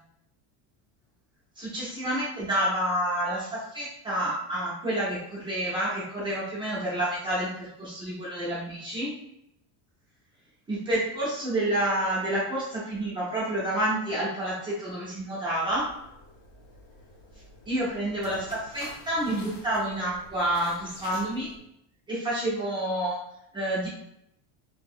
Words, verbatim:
Successivamente dava la staffetta a quella che correva, che correva più o meno per la metà del percorso di quello della bici. Il percorso della, della corsa finiva proprio davanti al palazzetto dove si nuotava. Io prendevo la staffetta, mi buttavo in acqua tuffandomi e facevo eh, di